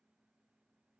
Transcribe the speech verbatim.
(no speech)